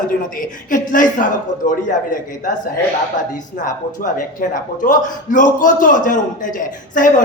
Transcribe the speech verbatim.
નથી. કેટલાય શ્રાવકો દોડી આવીને કહેતા સાહેબ આપ આ દિશના આપો છો, આ વ્યાખ્યાન આપો છો, લોકો તો હજારો ઉમટે છે સાહેબ.